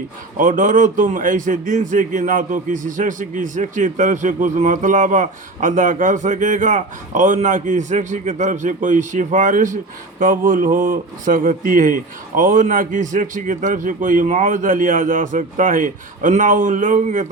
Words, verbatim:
और डरो तुम ऐसे दिन से कि ना तो किसी शख्स की शख्स की तरफ से कुछ मतलबा अदा कर सकेगा और ना किसी शख्स की तरफ से कोई सिफारिश कबूल हो सकती है और ना किसी शख्स की तरफ से कोई मुआवजा लिया जा सकता है और ना उन लोगों के